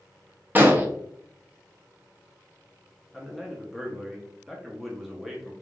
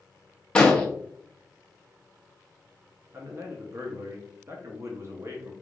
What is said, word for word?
On the night of the burglary, Doctor Wood was away from